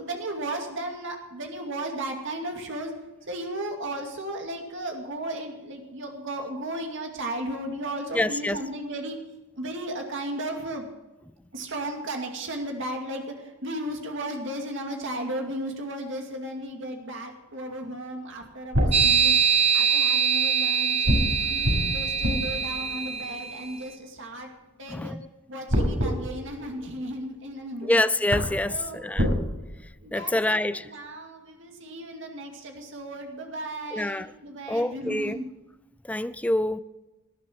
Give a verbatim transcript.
when you watch them when you watch that kind of shows, so you also like uh, go in like you go, go in your childhood, you also Yes, feel yes. something very very uh, kind of uh, strong connection with that. Like we used to watch this in our childhood, we used to watch this when we get back to our home after our schools, after having our lunch, we just uh, lay down on the bed and just started uh, watching it again and again in a loop. Yes, yes, yes. So Uh, that's a that's it right. for now, we will see you in the next episode. Bye bye. Yeah. Bye bye Okay. everyone. Thank you.